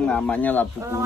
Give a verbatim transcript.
namanya labu kuning.